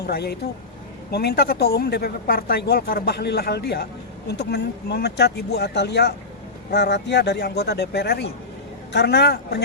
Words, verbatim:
Raya itu meminta Ketua Umum D P P Partai Golkar Bahlil Lahadalia untuk memecat Ibu Atalia Praratia dari anggota D P R R I karena